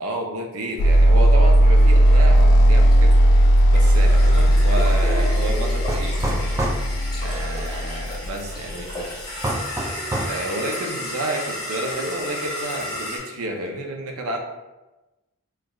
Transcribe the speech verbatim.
اه والله كتير يعني، هو طبعا بيبقى فيه اقنعه دي مشكلته، بس هو هو البادجت رهيب. بس يعني آه، ولكن بصراحه كنت صغيره حلوه، ولكن انا ما كملتش فيها فاهمني، لان كانت